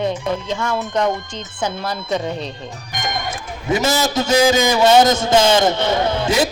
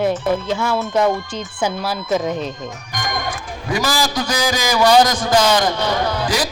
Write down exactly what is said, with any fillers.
और यहाँ उनका उचित सम्मान कर रहे हैं। विमा तुझे रे वारसदार